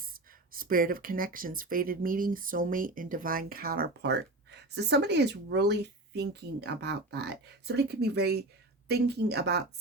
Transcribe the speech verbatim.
spirit of connections, fated meeting, soulmate, and divine counterpart. So somebody is really thinking about that. Somebody could be very thinking about